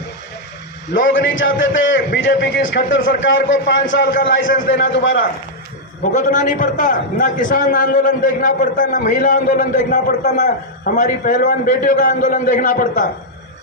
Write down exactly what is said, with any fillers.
लोग नहीं चाहते थे बीजेपी की इस खट्टर सरकार को पांच साल का लाइसेंस देना, दोबारा भुगतना नहीं पड़ता, ना किसान आंदोलन देखना पड़ता, ना महिला आंदोलन देखना पड़ता, ना हमारी पहलवान बेटियों का आंदोलन देखना पड़ता।